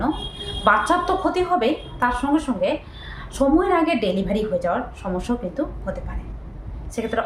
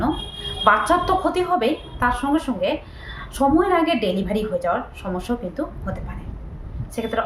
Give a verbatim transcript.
বাচ্চার তো ক্ষতি হবে, তার সঙ্গে সঙ্গে সময়ের আগে ডেলিভারি হয়ে যাওয়ার সমস্যাও কিন্তু হতে পারে। সেক্ষেত্রে